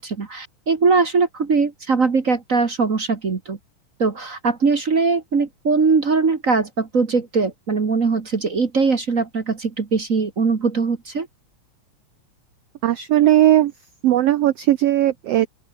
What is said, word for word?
হচ্ছে না। এগুলো আসলে খুবই স্বাভাবিক একটা সমস্যা কিন্তু। তো আপনি আসলে মানে কোন ধরনের কাজ বা প্রজেক্ট এ মানে মনে হচ্ছে যে এটাই আসলে আপনার কাছে একটু বেশি অনুভূত হচ্ছে? আসলে মনে হচ্ছে যে এ